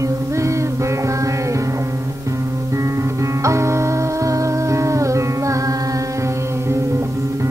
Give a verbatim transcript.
(no speech)